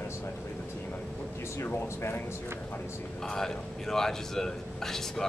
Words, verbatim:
Tonight to lead the team. What, do you see your role expanding this year, or how do you see it? Uh, you know, I just uh, I just go out.